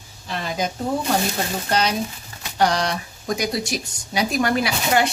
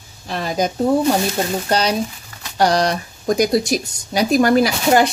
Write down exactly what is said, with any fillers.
Uh, dah tu Mami perlukan uh, potato chips. Nanti Mami nak crush